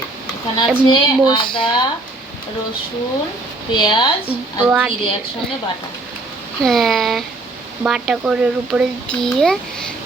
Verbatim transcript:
এখানে আছে আদা রসুন পেঁয়াজ আর জিরে একসঙ্গে বাটা। হ্যাঁ বাটা করে উপরে দিয়ে